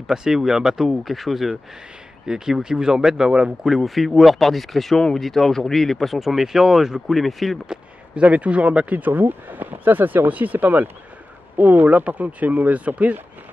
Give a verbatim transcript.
passez où il y a un bateau ou quelque chose euh, qui, qui vous embête, ben voilà, vous coulez vos fils, ou alors par discrétion, vous dites oh, aujourd'hui les poissons sont méfiants, je veux couler mes fils, vous avez toujours un backlead sur vous, ça ça sert aussi, c'est pas mal. Oh là par contre c'est une mauvaise surprise,